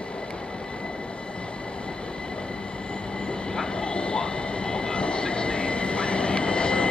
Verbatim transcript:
(no speech)